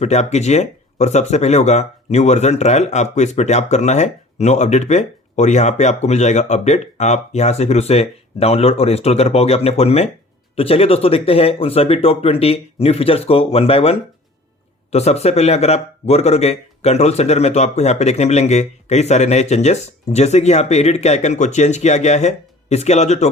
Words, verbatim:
पे टैप कीजिए और सबसे पहले होगा न्यू वर्जन ट्रायल, आपको इस पे टैप करना है नो अपडेट पे और यहाँ पे आपको मिल जाएगा अपडेट। आप यहाँ से फिर उसे डाउनलोड और इंस्टॉल कर पाओगे अपने फ़ोन में। तो चलिए दोस्तों देखते हैं उन सभी टॉप ट्वेंटी न्यू फीचर्स को वन बाय वन। तो सबसे पहले अगर आप गौर करोगे कंट्रोल सेंटर में तो आपको यहाँ पे देखने मिलेंगे कई सारे नए चेंजेस, जैसे कि यहाँ पे एडिट के आइकन को चेंज किया गया है। इसके अलावा जो